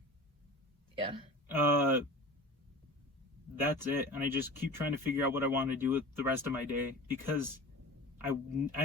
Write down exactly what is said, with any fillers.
Yeah. Uh, that's it. And I just keep trying to figure out what I want to do with the rest of my day, because I, I